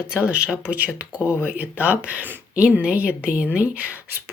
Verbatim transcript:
Це лише початковий етап і не єдиний спосіб